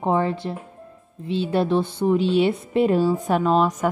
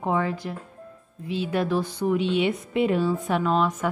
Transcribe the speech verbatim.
misericórdia, vida, doçura e esperança, Nossa